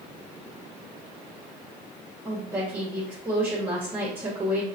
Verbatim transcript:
Oh, Becky, the explosion last night took away